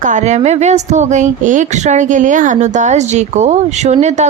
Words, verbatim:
कार्य में व्यस्त हो गई। एक क्षण के लिए हनुदास जी को शून्यता